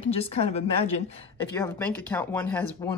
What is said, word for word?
You can just kind of imagine if you have a bank account, one has one